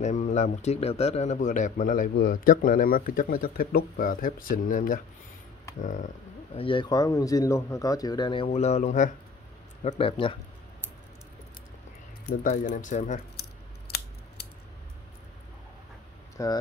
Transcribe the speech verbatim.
Em làm một chiếc đeo Tết đó, nó vừa đẹp mà nó lại vừa chất nữa anh em á, cái chất nó chất thép đúc và thép xịn em nha. À, dây khóa nguyên zin luôn, có chữ Daniel Muller luôn ha, rất đẹp nha. Lên tay cho anh em xem ha.